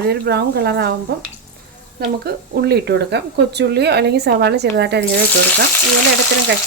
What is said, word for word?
ഇതൊരു ബ്രൗൺ കളറാകുമ്പോൾ നമുക്ക് ഉള്ളി ഇട്ട് കൊടുക്കാം. കൊച്ചുള്ളിയോ അല്ലെങ്കിൽ സവാള ചെറുതായിട്ട് അരിഞ്ഞത് ഇട്ട് കൊടുക്കാം. ഇതുപോലെ ഇടത്തരം കഷ്ണം